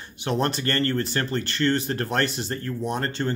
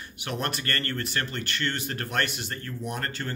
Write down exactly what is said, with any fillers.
So once again, you would simply choose the devices that you wanted to